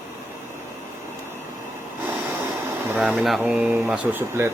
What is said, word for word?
Marami na akong masusuplet.